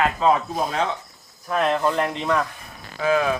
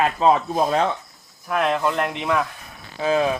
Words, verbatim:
ตัดปอดกูบอกแล้วใช่เขาแรงดีมากเออ